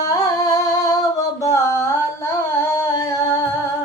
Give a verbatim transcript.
बालाया